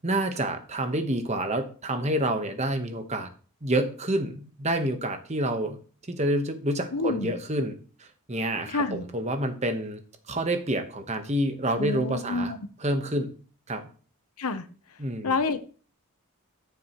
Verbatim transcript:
น่าจะทำได้ดีกว่า แล้วทำให้เราเนี่ยได้มีโอกาสเยอะขึ้น ได้มีโอกาสที่เรา ที่จะได้รู้จึก รู้จักคนเยอืม อะขึ้น เงี้ยคครับผม ่ะ ผมว่ามันเป็นข้อได้เปรียบของการที่เราอ๋ได้รู้ภาษาอ เพิ่มขึ้นครับ ค่ะ อืม แล้วอย่าง